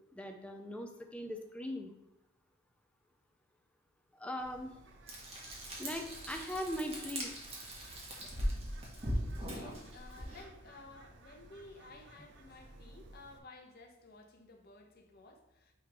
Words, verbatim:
that uh, no second screen. Um, like I had my treat. Uh, like uh, when we, I had my tea uh, while just watching the birds. It was.